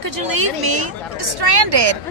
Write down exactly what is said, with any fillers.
Could you leave me stranded?